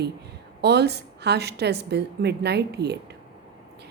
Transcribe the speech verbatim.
all's hushed as midnight yet.